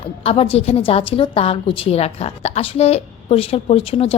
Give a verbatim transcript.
আবার যেখানে যা ছিল তা গুছিয়ে রাখা। তা আসলে পরিষ্কার পরিচ্ছন্ন